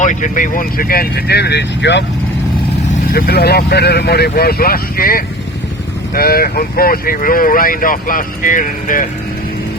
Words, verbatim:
Inviting me once again to do this job. It's a lot better than what it was last year. Uh, unfortunately, it was all rained off last year, and uh,